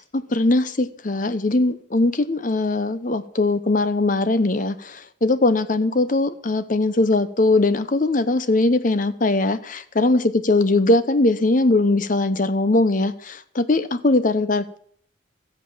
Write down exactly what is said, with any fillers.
Oh pernah sih Kak, jadi mungkin, eee, waktu kemarin-kemarin ya, itu ponakanku tuh, eee, pengen sesuatu dan aku tuh nggak tahu sebenarnya dia pengen apa ya, karena masih kecil juga kan biasanya belum bisa lancar ngomong ya, tapi aku ditarik-tarik